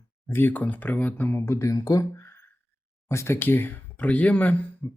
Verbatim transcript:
вікон в приватному будинку. Ось такі проєми